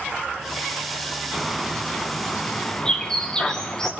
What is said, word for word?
(no speech)